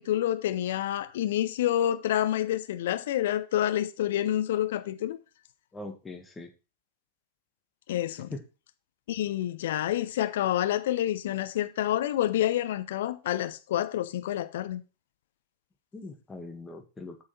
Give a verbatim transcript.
Título tenía inicio, trama y desenlace, era toda la historia en un solo capítulo. Ah, okey, sí. Eso. Y ya, y se acababa la televisión a cierta hora y volvía y arrancaba a las cuatro o cinco de la tarde. Ay, no, qué loco.